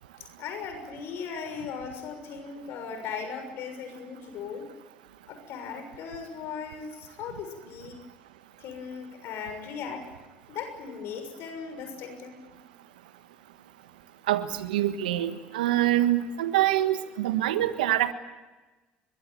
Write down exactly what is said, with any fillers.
I agree. I also think uh, dialogue plays a huge role. A character's voice, how they speak, think, and react, that makes them distinctive. Absolutely. And sometimes the minor character